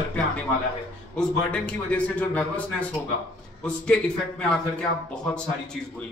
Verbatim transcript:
पे आने वाला है, उस बर्डन की वजह से जो नर्वसनेस होगा उसके इफेक्ट में आकर के आप बहुत सारी चीज भूल